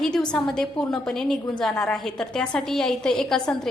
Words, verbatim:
काही दिवसामध्ये पूर्णपणे निघून जाणार आहे. तर त्यासाठी या इथे एका संत्रे